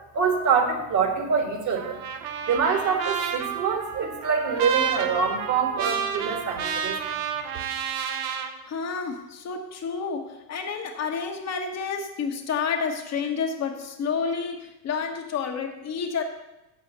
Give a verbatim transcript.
or started plotting for each other. Romance after six months, it's like living in a rom-com or thriller simultaneously. Huh, so true. And in arranged marriages, you start as strangers but slowly learn to tolerate each other